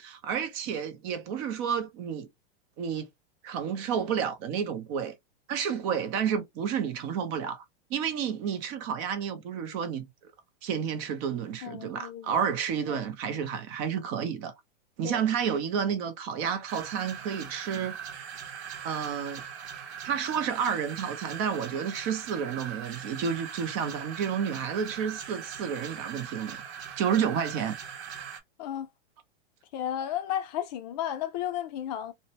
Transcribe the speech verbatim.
而且也不是说你你承受不了的那种贵，它是贵，但是不是你承受不了，因为你你吃烤鸭，你又不是说你天天吃顿顿吃，对吧？偶尔吃一顿还是还还是可以的。你像它有一个那个烤鸭套餐，可以吃，呃，他说是二人套餐，但是我觉得吃四个人都没问题，就就就像咱们这种女孩子吃四四个人一点问题都没有，九十九块钱。嗯，天啊，那那还行吧，那不就跟平常